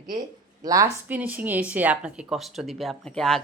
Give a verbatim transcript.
glass finishing এসে আপনাকে কষ্ট দিবে, আপনাকে আগ